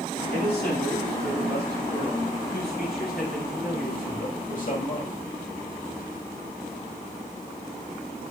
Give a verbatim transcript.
In the center, for the left girl, whose features had been familiar to her for some months.